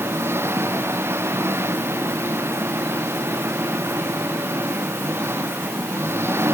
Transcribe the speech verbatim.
(no speech)